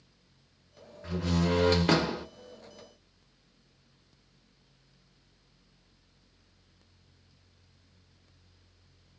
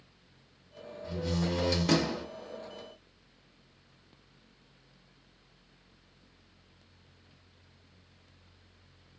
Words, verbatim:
(no speech)